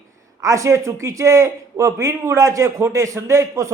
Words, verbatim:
असे चुकीचे व बिनबुडाचे खोटे संदेश पसरवून